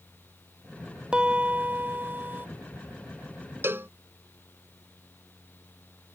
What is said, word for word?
(no speech)